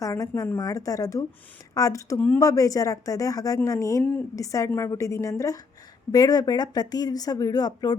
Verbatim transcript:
ಕಾರಣಕ್ಕೆ ನಾನು ಮಾಡ್ತಾ ಇರೋದು. ಆದರೂ ತುಂಬ ಬೇಜಾರಾಗ್ತಾಯಿದೆ. ಹಾಗಾಗಿ ನಾನು ಏನು ಡಿಸೈಡ್ ಮಾಡಿಬಿಟ್ಟಿದ್ದೀನಿ ಅಂದರೆ ಬೇಡವೇ ಬೇಡ ಪ್ರತಿ ದಿವಸ ವೀಡಿಯೋ ಅಪ್ಲೋಡ್